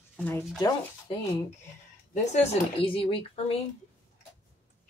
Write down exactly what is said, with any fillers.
And I don't think, this is an easy week for me.